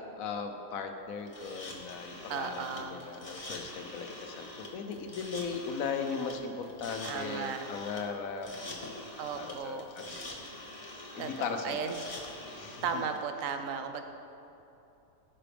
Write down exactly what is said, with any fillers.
ah, partner ko na ipakalaban niya Oo. na first time ko nagdasal kung puwedeng i-delay, unahin yung mas importante, Tama. pangarap, at Opo. at at hindi para Totoo, sa ayan. Tama po, tama. Kumbaga